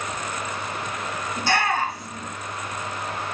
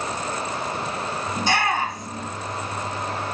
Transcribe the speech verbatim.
Ass!